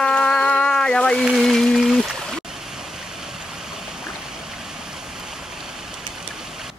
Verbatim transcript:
あーやばいー。